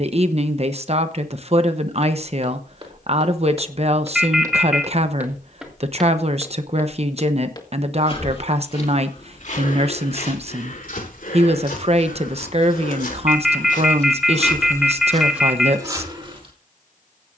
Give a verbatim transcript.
In the evening they stopped at the foot of an ice hill, out of which Bell soon cut a cavern. The travellers took refuge in it, and the doctor passed the night in nursing Simpson. He was a prey to the scurvy, and constant groans issued from his terrified lips.